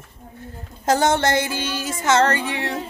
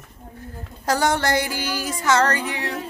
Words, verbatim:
Hello, ladies. How are you?